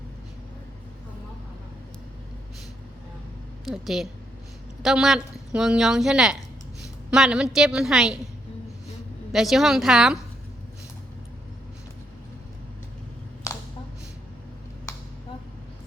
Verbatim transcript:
โอเคต้องมัดงวงยองใช่ไหมมัดน่ะมันเจ็บมันให้เดี๋ยวชื่อห้องถาม